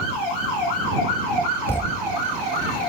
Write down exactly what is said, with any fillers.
(no speech)